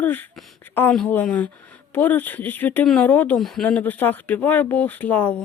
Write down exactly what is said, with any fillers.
з ангелами, поруч зі святим народом на небесах співає Богу славу.